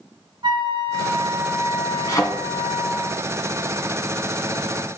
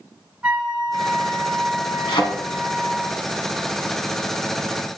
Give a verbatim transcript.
(no speech)